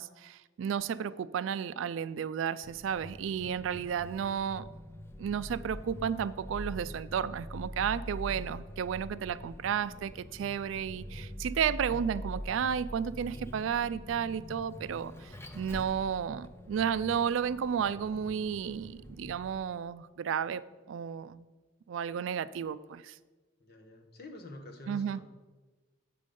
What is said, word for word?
no se preocupan al, al endeudarse, ¿sabes? Y en realidad no, no se preocupan tampoco los de su entorno. Es como que, ah, qué bueno, qué bueno que te la compraste, qué chévere. Y sí te preguntan como que, ay, ¿cuánto tienes que pagar y tal y todo? Pero no, no, no lo ven como algo muy, digamos, grave o, o algo negativo, pues. Ya, ya. Sí, pues en ocasiones Ujú.